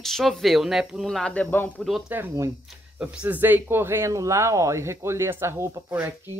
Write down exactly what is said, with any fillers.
Choveu, né? Por um lado é bom, por outro é ruim. Eu precisei ir correndo lá, ó, e recolher essa roupa por aqui.